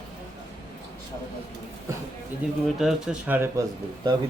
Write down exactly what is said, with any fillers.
এদিকে এটা হচ্ছে সাড়ে পাঁচ ভোল্ট, তাও